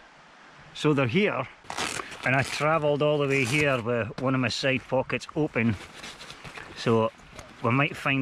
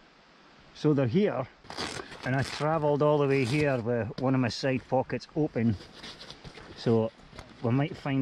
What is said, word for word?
So they're here, and I travelled all the way here with one of my side pockets open, so we might find